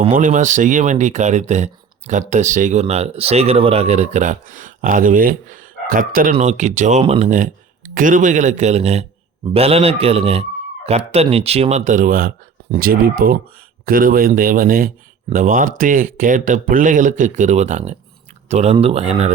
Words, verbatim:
மூலியமாக செய்ய வேண்டிய காரியத்தை கர்த்தர் செய்கிறவராக செய்கிறவராக இருக்கிறார். ஆகவே கர்த்தரை நோக்கி ஜெபம் பண்ணுங்க, கிருபைகளை கேளுங்க, பலனை கேளுங்க, கர்த்தர் நிச்சயமாக தருவார். ஜெபிப்போம். கிருபையின் தேவனே, இந்த வார்த்தையை கேட்ட பிள்ளைகளுக்கு கிருபை தாங்க. தொடர்ந்து வயநடை